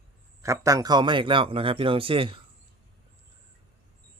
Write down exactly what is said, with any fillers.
ครับตั้งเข้ามาอีกแล้วนะครับพี่น้องซี่